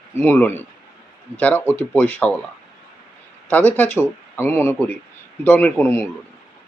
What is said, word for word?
মূল্য নেই, যারা অতি পয়সাওয়ালা তাদের কাছেও আমি মনে করি ধর্মের কোনো মূল্য নেই।